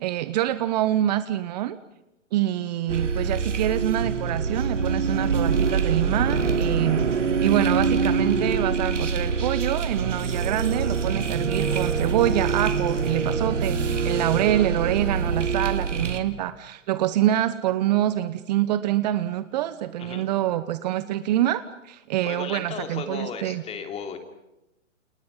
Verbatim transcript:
Eh, yo le pongo aún más limón y, pues, ya si quieres una decoración, le pones unas rodajitas de limón, y y bueno, básicamente vas a cocer el pollo en una olla grande, lo pones a hervir con cebolla, ajo, el epazote, el laurel, el orégano, la sal, la pimienta. Lo cocinas por unos veinticinco, treinta minutos, Ujú. dependiendo, pues, cómo esté el clima, eh, o Fuego bueno, lento hasta o que el pollo fuego, esté este, o